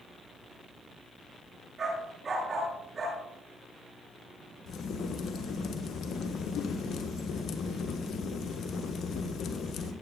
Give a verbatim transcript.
(no speech)